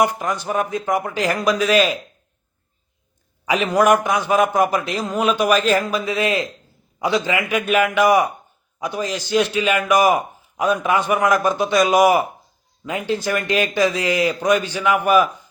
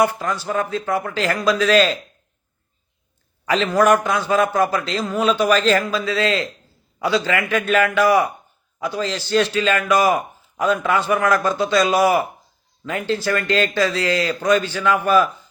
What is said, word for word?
Of transfer of the property ಹೆಂಗ್ ಬಂದಿದೆ, ಅಲ್ಲಿ mode of transfer of property ಮೂಲತವಾಗಿ ಹೆಂಗ್ ಬಂದಿದೆ, ಅದು ಗ್ರಾಂಟೆಡ್ ಲ್ಯಾಂಡೋ ಅಥವಾ ಎಸ್ ಸಿ ಎಸ್ ಟಿ ಲ್ಯಾಂಡೋ ಅದನ್ನು ಟ್ರಾನ್ಸ್ಫರ್ ಮಾಡಕ್ ಬರ್ತತೋ ಎಲ್ಲೋ. Nineteen seventy eight the prohibition of